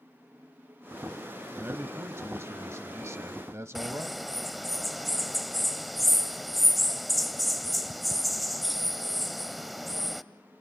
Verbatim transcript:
Every point to Mister Wilson, he said, but that's all right.